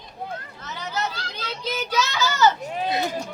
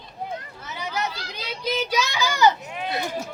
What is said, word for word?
महाराजा सुग्रीव की जय।